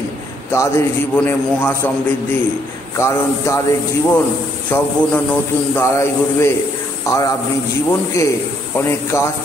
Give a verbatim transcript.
তাদের জীবনে মহা সমৃদ্ধি, কারণ তাদের জীবন সম্পূর্ণ নতুন ধারায় ঘুরবে। আর আপনি জীবনকে অনেক কাজ